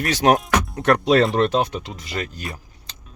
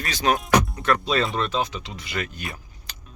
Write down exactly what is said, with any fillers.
Звісно, CarPlay, Android Auto тут вже є.